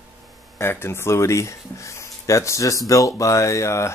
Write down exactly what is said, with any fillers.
acting fluidy. That's just built by uh,